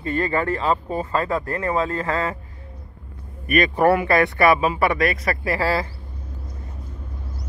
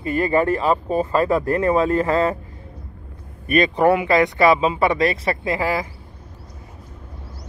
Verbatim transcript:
कि ये गाड़ी आपको फ़ायदा देने वाली है। ये क्रोम का इसका बम्पर देख सकते हैं।